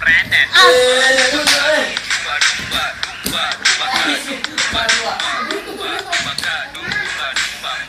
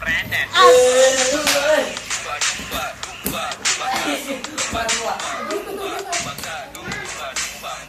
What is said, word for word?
Brandon.